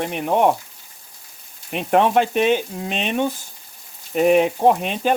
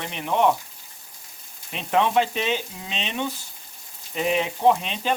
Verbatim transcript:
é menor, então vai ter menos é, corrente